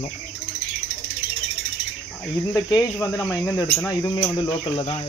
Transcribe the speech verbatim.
இந்த கேஜ் வந்து நம்ம எங்கேருந்து எடுத்தோம்னா இதுவுமே வந்து லோக்கலில் தான்